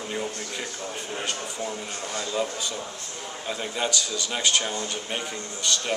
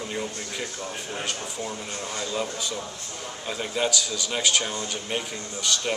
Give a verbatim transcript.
from the opening kickoff where he's performing at a high level. So I think that's his next challenge in making the step